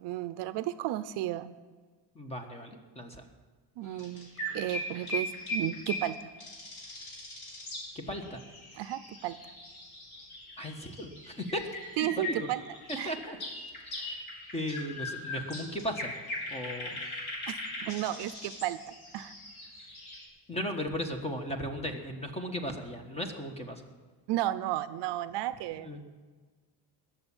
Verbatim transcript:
Mm, de repente es conocida. Vale, vale, lanza. Mm, eh, por ejemplo, es mm, ¿qué falta? ¿Qué palta? Ajá, ¿qué falta? Ah, ¿en serio? Sí, eso, ¿qué Vale, falta? eh, no sé, no es como un ¿qué pasa? O... No, es ¿qué falta? No, no, pero por eso, como, la pregunta es, eh, no es como un ¿qué pasa? Ya, no es como un ¿qué pasa? No, no, no, nada que ver. Mm.